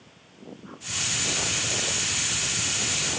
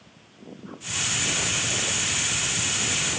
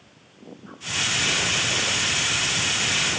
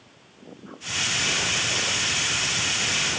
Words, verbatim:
(no speech)